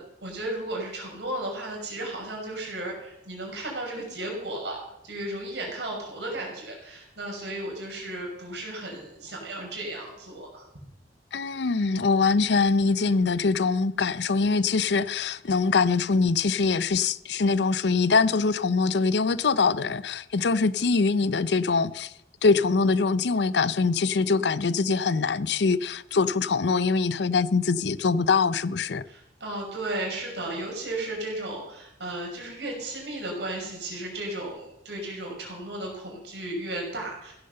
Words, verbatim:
我觉得如果是承诺的话呢，其实好像就是你能看到这个结果了，就有一种一眼看到头的感觉。那所以我就是不是很想要这样做。嗯，我完全理解你的这种感受，因为其实能感觉出你其实也是是那种属于一旦做出承诺就一定会做到的人。也正是基于你的这种对承诺的这种敬畏感，所以你其实就感觉自己很难去做出承诺，因为你特别担心自己做不到，是不是？哦，对，是的，尤其是这种，呃，就是越亲密的关系，其实这种对这种承诺的恐惧越大。